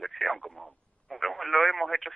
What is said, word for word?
reflexión, como, como lo hemos hecho